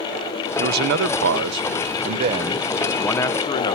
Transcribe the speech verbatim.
There was another pause, and then, one after another,